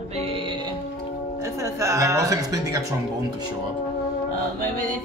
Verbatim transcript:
This is uh, like, I wasn't expecting a trombone to show up. Uh, maybe this